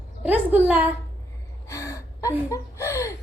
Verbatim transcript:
rasgulla